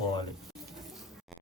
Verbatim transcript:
పోవాలి.